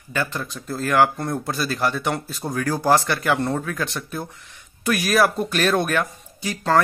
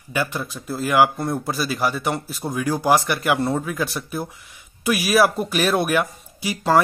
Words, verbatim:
Depth रख सकते हो। ये आपको मैं ऊपर से दिखा देता हूँ, इसको वीडियो पास करके आप नोट भी कर सकते हो। तो ये आपको क्लियर हो गया कि पांच